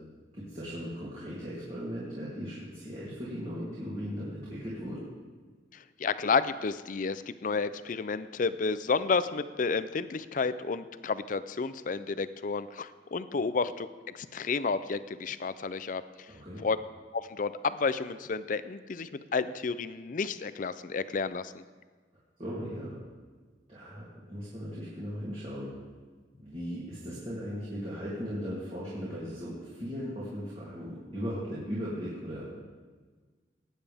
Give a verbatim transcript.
Gibt es da schon konkrete Experimente, die speziell für die neuen Theorien dann entwickelt wurden? Ja, klar gibt es die. Es gibt neue Experimente, besonders mit Be- Empfindlichkeit und Gravitationswellendetektoren und Beobachtung extremer Objekte wie schwarzer Löcher. Okay. Forscher hoffen dort Abweichungen zu entdecken, die sich mit alten Theorien nicht erklassen, erklären lassen. So, ja. Da muss man natürlich genau hinschauen. Wie ist das denn eigentlich? Wie behalten denn dann Forschende bei so vielen offenen Fragen überhaupt einen Überblick oder